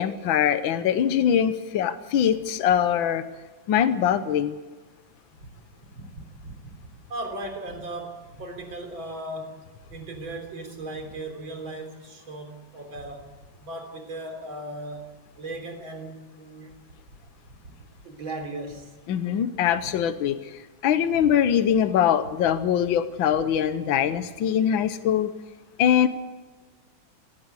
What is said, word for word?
Empire, and the engineering fe- feats are mind-boggling. Ah, right, and the political uh, integrates it's like a real life soap opera, but with the uh, legend and gladiators. Mm-hmm, absolutely. I remember reading about the Julio Claudian dynasty in high school, and